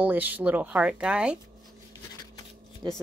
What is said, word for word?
Polish little heart guy.